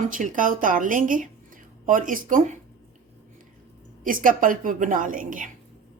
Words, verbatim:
हम छिलका उतार लेंगे और इसको इसका पल्प बना लेंगे।